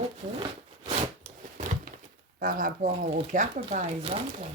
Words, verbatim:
beaucoup par rapport aux carpes, par exemple.